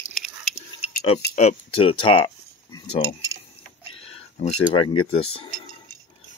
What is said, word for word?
up up to the top. So let me see if I can get this